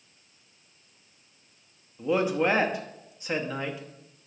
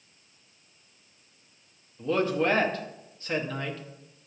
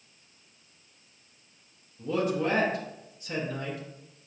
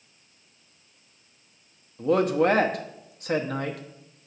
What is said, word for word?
"The wood's wet," said Knight.